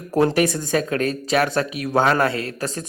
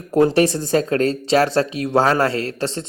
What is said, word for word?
कोणत्याही सदस्याकडे चार चाकी वाहन आहे तसेच